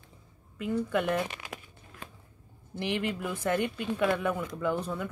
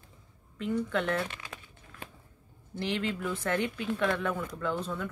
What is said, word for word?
pink colour navy blue sari, pink கலரில் உங்களுக்கு blouse வந்து